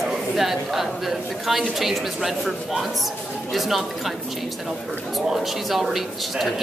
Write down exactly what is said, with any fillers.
that uh, the, the kind of change Miz Redford wants is not the kind of change that Albertans want. She's already she's took